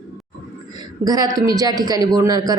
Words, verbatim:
घरात तुम्ही ज्या ठिकाणी बोलणार